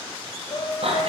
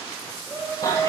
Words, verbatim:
(no speech)